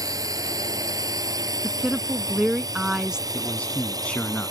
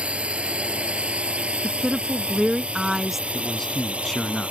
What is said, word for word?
The pitiful, bleary eyes. It was he, sure enough.